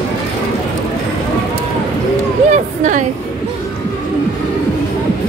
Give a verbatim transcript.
Yes, nice.